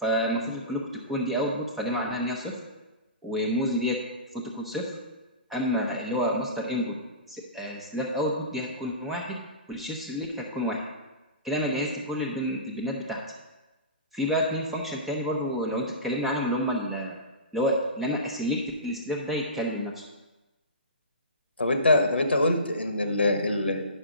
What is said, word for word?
فالمفروض كلكم تكون دي اوتبوت، فدي معناها ان هي صفر، وموزي ديت المفروض تكون صفر. اما اللي هو ماستر انبوت سلاف اوتبوت دي هتكون واحد، والشيفت سيلكت هتكون واحد. كده انا جهزت كل البن... البنات بتاعتي. في بقى اتنين فانكشن تاني برضو لو انت اتكلمنا عنهم، اللي هم اللي هو اللي انا اسلكت السلاف ده يتكلم نفسه. طب انت طب انت قلت ان ال ال